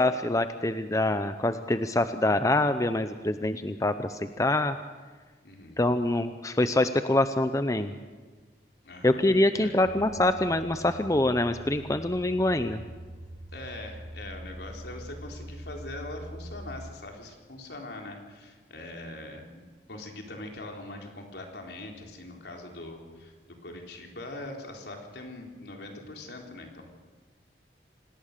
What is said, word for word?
S A F lá que teve da, quase teve S A F da Arábia, mas o presidente não estava para aceitar. Então não foi só especulação também. Eu queria que entrasse uma S A F, mas uma S A F boa, né? Mas por enquanto não vingou ainda. É, é, o negócio é você conseguir fazer ela funcionar, essa S A F funcionar, né? É, conseguir também que ela não mande completamente, assim, no caso do, do Coritiba, a S A F tem noventa por cento, né? Então